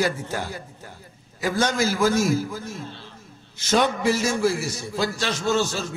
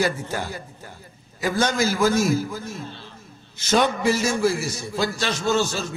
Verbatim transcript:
দিতা এবলা মিলবনি সব বিল্ডিং হয়ে গেছে পঞ্চাশ বছর